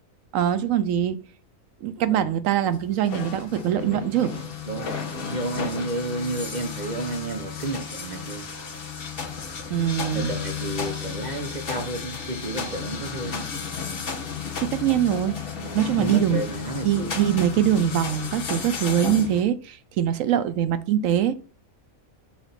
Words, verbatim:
Ờ, chứ còn gì. Căn bản người ta làm kinh doanh thì người ta cũng phải có lợi nhuận chứ. Đó, như ông anh như, như em thấy ông anh em một sinh nhật của này thôi. Ừ. Đợt này thì cái lãi sẽ cao hơn, chi phí vận chuyển nó thấp hơn. Thì tất nhiên rồi. Nói chung là đi đường đi đi mấy cái đường vòng các thứ các thứ ấy như thế thì nó sẽ lợi về mặt kinh tế.